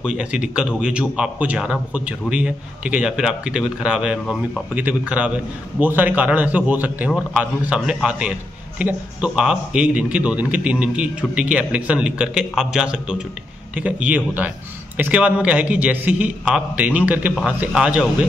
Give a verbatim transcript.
कोई ऐसी दिक्कत होगी जो आपको जाना बहुत ज़रूरी है, ठीक है, या फिर आपकी तबीयत ख़राब है, मम्मी पापा की तबीयत ख़राब है, बहुत सारे कारण ऐसे हो सकते हैं और आदमी के सामने आते हैं, ठीक है। तो आप एक दिन की, दो दिन की, तीन दिन की छुट्टी की एप्लीकेशन लिख करके आप जा सकते हो छुट्टी, ठीक है, ये होता है। इसके बाद में क्या है कि जैसे ही आप ट्रेनिंग करके वहाँ से आ जाओगे